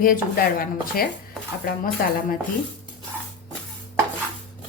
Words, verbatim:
ભેજ ઉતારવાનું છે આપણા મસાલામાંથી.